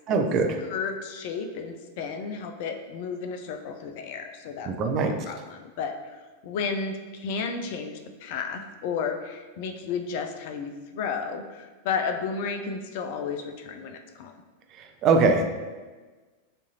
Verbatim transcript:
Oh, good. curved shape and spin help it move in a circle through the air. So that's the ball Right. problem. But wind can change the path or make you adjust how you throw, but a boomerang can still always return when it's calm. Okay.